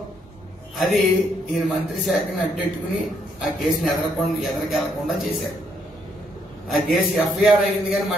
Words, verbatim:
అది ఈయన మంత్రి శాఖను అడ్డెట్టుకుని ఆ కేసుని ఎదరకుండా ఎదరికెళ్లకుండా చేశారు. ఆ కేసు ఎఫ్ఐఆర్ అయింది కానీ